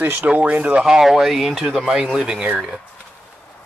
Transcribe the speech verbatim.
this door into the hallway into the main living area.